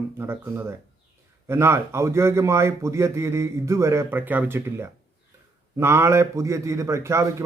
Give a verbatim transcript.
നടക്കുന്നത്. എന്നാൽ ഔദ്യോഗികമായി പുതിയ തീയതി ഇതുവരെ പ്രഖ്യാപിച്ചിട്ടില്ല. നാളെ പുതിയ തീയതി പ്രഖ്യാപിക്കും